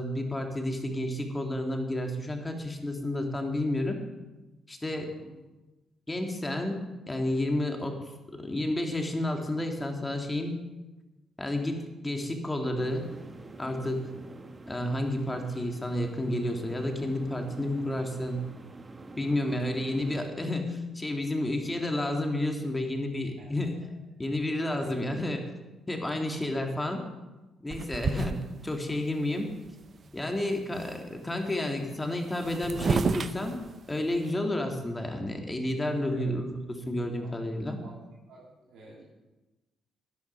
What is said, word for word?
Bir partide işte gençlik kollarına mı girersin? Şu an kaç yaşındasın da tam bilmiyorum. İşte gençsen yani yirmi otuz yirmi beş yaşının altındaysan sana şeyim yani git gençlik kolları artık e, hangi parti sana yakın geliyorsa ya da kendi partini mi kurarsın? Bilmiyorum ya öyle yeni bir şey bizim ülkeye de lazım biliyorsun böyle yeni bir yeni biri lazım yani hep aynı şeyler falan. Neyse çok şey girmeyeyim. Yani kanka yani sana hitap eden bir şey bulursam öyle güzel olur aslında yani. E, lider ruhlusun gördüğüm kadarıyla.